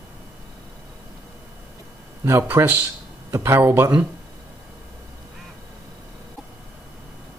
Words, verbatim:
Now press the power button.